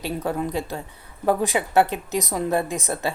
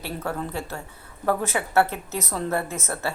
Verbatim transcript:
Cutting करून घेतोय. बघू शकता किती सुंदर दिसत आहे.